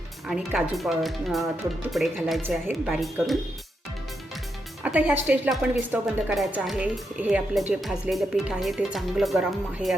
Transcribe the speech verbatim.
आणि काजू थोडे तुकडे घालायचे आहेत बारीक करून. आता ह्या स्टेजला आपण विस्तव बंद करायचा आहे. हे आपलं जे भाजलेलं पीठ आहे ते चांगलं गरम आहे